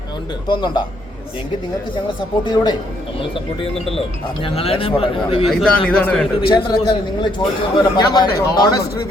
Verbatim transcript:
തോന്നുന്നുണ്ടോ? എങ്കിൽ നിങ്ങൾക്ക് ഞങ്ങളെ സപ്പോർട്ട് ചെയ്യൂടെ? നമ്മൾ സപ്പോർട്ട് ചെയ്യുന്നുണ്ടല്ലോ. ഇതാണ് ഇതാണ് നിങ്ങൾ ചോദിച്ചതുപോലെ